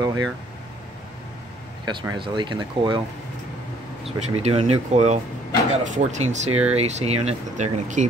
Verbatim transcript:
coil here. The customer has a leak in the coil, so we're going to be doing a new coil. We've got a fourteen SEER A C unit that they're going to keep.